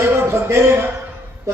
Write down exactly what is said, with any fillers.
भंगेरे ना